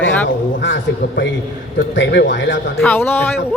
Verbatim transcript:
ครับโอ้โหห้าสิบกว่าปีจนเตะไม่ไหวแล้วตอนนี้เข่าลอย